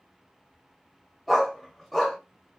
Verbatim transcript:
(no speech)